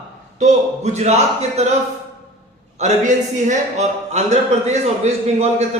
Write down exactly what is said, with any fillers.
तो गुजरात की तरफ अरेबियन सी है और आंध्र प्रदेश और वेस्ट बंगाल की तरफ